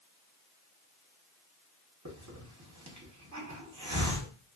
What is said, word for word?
(no speech)